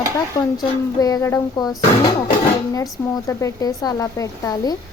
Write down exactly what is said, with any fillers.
కొంచెం వేగడం కోసం ఒక ఫైవ్ మినిట్స్ మూత పెట్టేసి అలా పెట్టాలి.